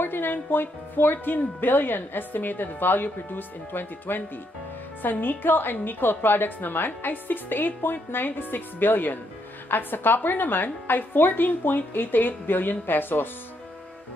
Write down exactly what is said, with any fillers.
forty-nine point one four billion estimated value produced in twenty twenty. Sa nickel and nickel products naman ay sixty-eight point nine six billion. At sa copper naman ay fourteen point eight eight billion pesos.